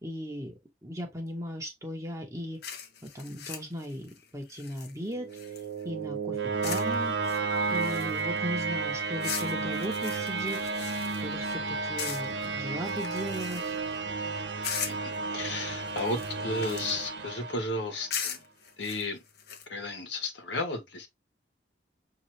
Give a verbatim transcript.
И я понимаю, что я и там должна и пойти на обед, и на кофе тайм, и вот не знаю, что ли, то ли голодно сидеть, то ли все-таки дела доделывать. А вот э, скажи, пожалуйста, ты когда-нибудь составляла для